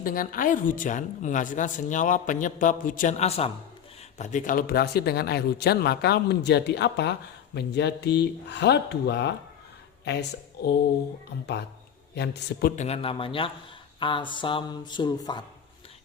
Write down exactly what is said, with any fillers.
dengan air hujan menghasilkan senyawa penyebab hujan asam. Berarti kalau bereaksi dengan air hujan maka menjadi apa? Menjadi H dua S O empat yang disebut dengan namanya asam sulfat.